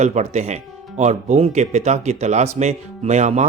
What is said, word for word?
चल पड़ते हैं और बूंग के पिता की तलाश में म्यांमार